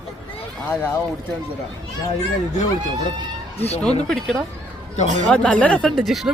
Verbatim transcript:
ജിഷ്ണു ഒന്ന് പിടിക്കടാ. നല്ല രസമുണ്ട് ജിഷ്ണു.